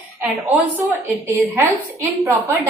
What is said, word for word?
and also it is helps in proper